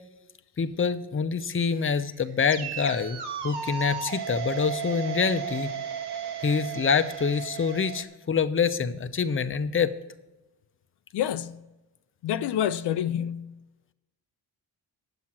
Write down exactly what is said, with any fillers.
People only see him as the bad guy who kidnapped Sita, but also in reality, his life story is so rich, full of lesson, achievement, and depth. Yes, that is why studying him